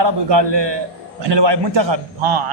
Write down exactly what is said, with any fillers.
رب قال احنا المنتخب ها